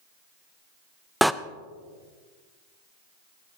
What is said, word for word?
(no speech)